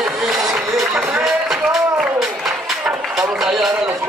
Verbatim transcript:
Vamos a llegar a los